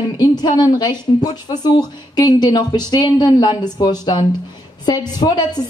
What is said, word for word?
einem internen rechten Putschversuch gegen den noch bestehenden Landesvorstand. Selbst vor der